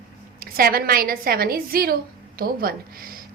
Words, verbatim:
Seven minus seven is zero, तो one.